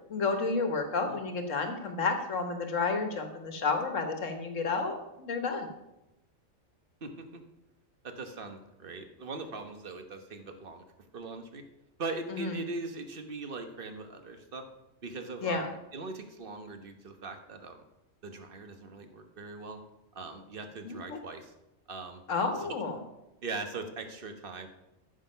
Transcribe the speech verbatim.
Go do your workout. When you get done, come back, throw them in the dryer, jump in the shower. By the time you get out, they're done. That does sound great. One of the problems, though, it does take a bit longer for laundry, but it it Mhm. it is it should be, like, crammed with other stuff because of, Yeah. um it only takes longer due to the fact that, um, the dryer doesn't really work very well. Um, you have to dry Okay. twice. Um, so Oh. yeah, so it's extra time.